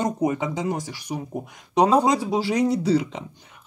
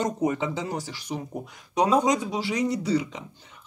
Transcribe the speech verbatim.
рукой, когда носишь сумку, то она вроде бы уже и не дырка.